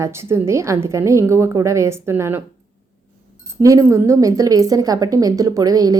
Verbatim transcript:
నచ్చుతుంది, అందుకని ఇంగువ కూడా వేస్తున్నాను. నేను ముందు మెంతులు వేసాను కాబట్టి మెంతులు పొడి వేయలేదు.